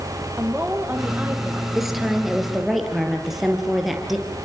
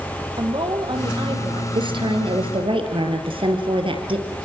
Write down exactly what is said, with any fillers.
A mole on the iPhone. This time it was the right arm of the semaphore that did.